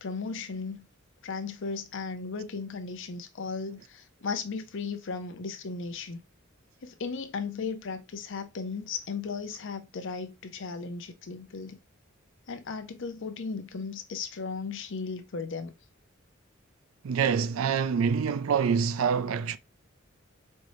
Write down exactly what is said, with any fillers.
promotion, transfers, and working conditions all must be free from discrimination. If any unfair practice happens, employees have the right to challenge it legally. And Article fourteen becomes a strong shield for them. Yes, and many employees have actually